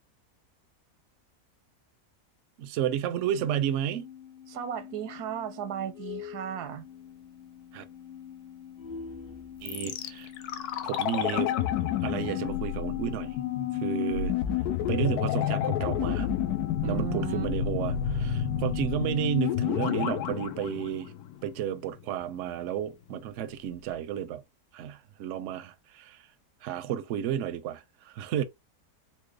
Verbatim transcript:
สวัสดีครับคุณอุ้ยสบายดีไหมสวัสดีค่ะสบายดีค่ะครับมีผมมีอะไรอยากจะมาคุยกับคุณอุ้ยหน่อยคือไปนึกถึงความทรงจำเก่าๆมาแล้วมันผุดขึ้นมาในหัวความจริงก็ไม่ได้นึกถึงเรื่องนี้หรอกพอดีไปไปเจอบทความมาแล้วมันค่อนข้างจะกินใจก็เลยแบบอ่าเรามาหาคนคุยด้วยหน่อยดีกว่า